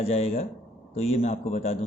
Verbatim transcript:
जाएगा। तो ये मैं आपको बता दूं